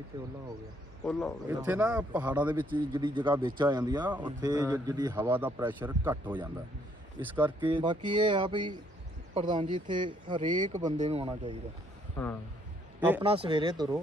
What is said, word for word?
ਇੱਥੇ ਓਲਾ ਹੋ ਗਿਆ ਓਲਾ ਇੱਥੇ ਨਾ ਪਹਾੜਾਂ ਦੇ ਵਿੱਚ ਜਿਹੜੀ ਜਗ੍ਹਾ ਵਿੱਚ ਆ ਜਾਂਦੀ ਆ ਉੱਥੇ ਜਿਹੜੀ ਹਵਾ ਦਾ ਪ੍ਰੈਸ਼ਰ ਘੱਟ ਹੋ ਜਾਂਦਾ ਇਸ ਕਰਕੇ। ਬਾਕੀ ਇਹ ਆ ਵੀ ਪ੍ਰਧਾਨ ਜੀ ਇੱਥੇ ਹਰੇਕ ਬੰਦੇ ਨੂੰ ਆਉਣਾ ਚਾਹੀਦਾ। ਹਾਂ ਆਪਣਾ ਸਵੇਰੇ ਤੁਰੋ